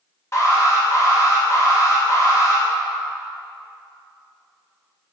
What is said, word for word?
(no speech)